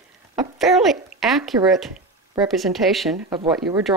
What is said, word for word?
a fairly accurate representation of what you were drawing.